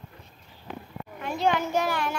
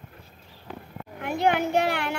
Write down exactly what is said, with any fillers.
हाँ जी बन गया है ना।